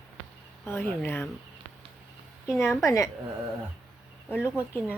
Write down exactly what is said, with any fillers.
พ่อหิวน้ำกินน้ำป่ะเนี่ยเออเออลุกมากินน้ำ